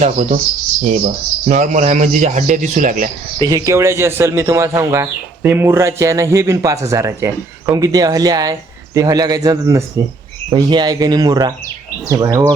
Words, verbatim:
दाखवतो. हे बघ नॉर्मल आहे म्हणजे ज्या हड्ड्या दिसू लागल्या तर हे केवढ्याचे असेल मी तुम्हाला सांगू का. ते मुर्राचे आहे ना हे बिन पाच हजाराचे आहे कारण की ते हल्या आहे ते हल्या काही जातच नसते पण हे आहे का नाही मुर्रा. हे बघ